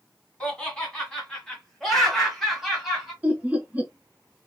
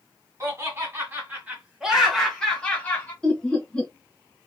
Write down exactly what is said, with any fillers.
(no speech)